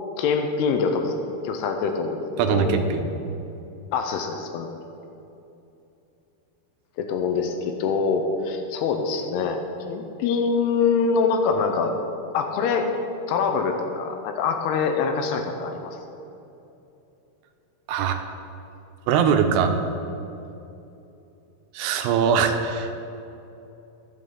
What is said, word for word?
検品魚とか魚されてると思うんです。バナナ検品。あ、そうそうそう。バナナってと思うんですけど、そうですね。検品の中なんか、あ、これトラブルとか、なんか、あ、これやらかしたみたいなのあります。あ、トラブルか。そう。